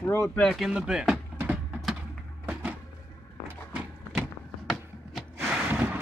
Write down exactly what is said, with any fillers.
throw it back in the bin.